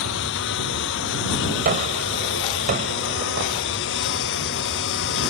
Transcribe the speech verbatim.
(no speech)